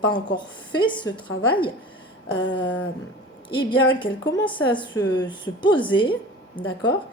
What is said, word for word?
pas encore fait ce travail, euh, eh bien qu'elle commence à se, se poser, d'accord,